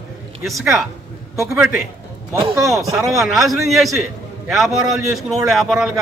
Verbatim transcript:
ఇసుక తొక్కుపెట్టి మొత్తం సర్వనాశనం చేసి వ్యాపారాలు చేసుకునే వాళ్ళు వ్యాపారాలు